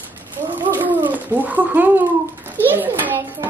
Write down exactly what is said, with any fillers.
Uhul. Uhul. Isso, essa.